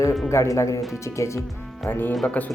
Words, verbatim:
गाडी लागली होती चिक्याची आणि बकासूर